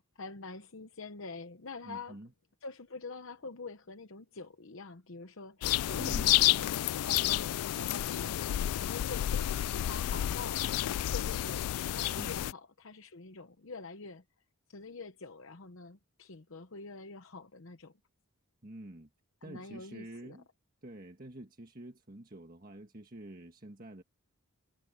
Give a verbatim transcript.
还蛮新鲜的诶。那它嗯哼。就是不知道它会不会和那种酒一样，比如说有很多人在喝的时候，他可能因为对自己的葡萄好倒，会不会越来越好？它是属于那种越来越存的越久，然后呢品格会越来越好的那种，嗯，但其还蛮有意思实的。对，但是其实存酒的话，尤其是现在的。